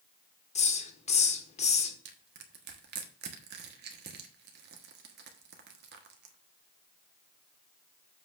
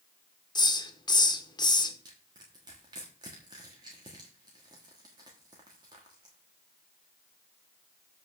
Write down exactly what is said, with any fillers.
(no speech)